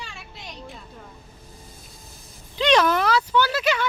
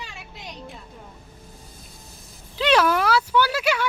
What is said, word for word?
তুই আঁচ পড়লে কি